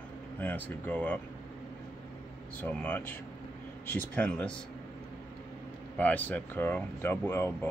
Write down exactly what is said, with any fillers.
And this could go up so much. She's pinless. Bicep curl, double elbow.